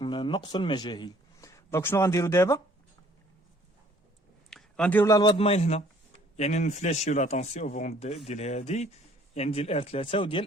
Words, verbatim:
نقص المجاهيل. دونك شنو غنديرو دابا؟ غنديرو لا لوا د مايل هنا، يعني نفلاشيو لاتونسيون بون ديال هادي، يعني ديال ار ثلاثة وديال